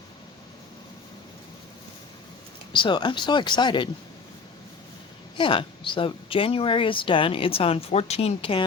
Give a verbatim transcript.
So I'm so excited. Yeah, so January is done. It's on fourteen can